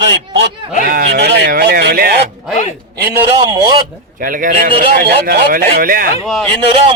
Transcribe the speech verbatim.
ಇಪ್ಪತ್ತು ಇನ್ನೂರ ಇಪ್ಪತ್ತು ಇನ್ನೂರ ಮೂವತ್ತು ಇನ್ನೂರ ಮೂವತ್ತು ಇನ್ನೂರ